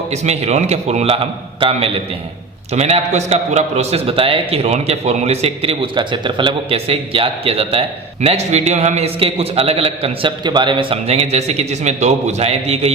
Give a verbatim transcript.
इसमें हीरोन के फॉर्मूला हम काम में लेते हैं। तो मैंने आपको इसका पूरा प्रोसेस बताया है कि हीरोन के फॉर्मूले से एक त्रिभुज का क्षेत्रफल है वो कैसे ज्ञात किया जाता है। नेक्स्ट वीडियो में हम इसके कुछ अलग अलग कंसेप्ट के बारे में समझेंगे, जैसे कि जिसमें दो भुजाएं दी गई